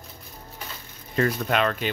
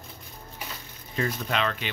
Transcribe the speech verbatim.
Here's the power cable.